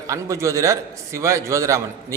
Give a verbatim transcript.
அன்பு ஜோதிடர் சிவ ஜோதிராமன்.